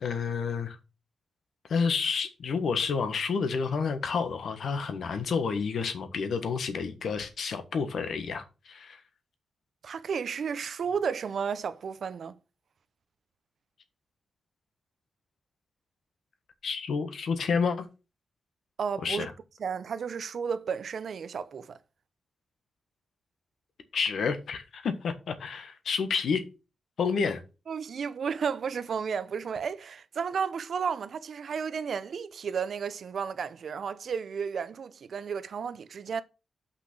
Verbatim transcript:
嗯，但是如果是往书的这个方向靠的话，它很难作为一个什么别的东西的一个小部分而已啊。它可以是书的什么小部分呢？书书签吗？呃，不是不是，钱，它就是书的本身的一个小部分。纸，书皮，封面。书皮不是不是封面，不是封面。哎，咱们刚刚不说到了吗？它其实还有一点点立体的那个形状的感觉，然后介于圆柱体跟这个长方体之间。